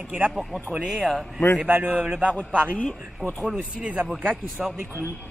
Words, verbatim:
qui est là pour contrôler, euh, oui. Et ben le, le barreau de Paris contrôle aussi les avocats qui sortent des clous.